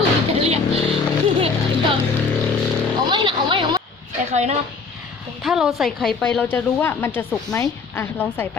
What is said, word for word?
จะเรียกเอาไม่นะเอาไม่เอาไม่ใส่ไข่นะครับถ้าเราใส่ไข่ไปเราจะรู้ว่ามันจะสุกไหมอ่ะลองใส่ไป